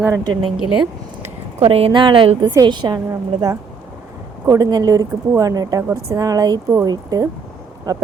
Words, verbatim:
പറഞ്ഞിട്ടുണ്ടെങ്കിൽ കുറേ നാളുകൾക്ക് ശേഷമാണ് നമ്മളിതാ കൊടുങ്ങല്ലൂർക്ക് പോവാണ് കേട്ടോ. കുറച്ച് നാളായി പോയിട്ട്.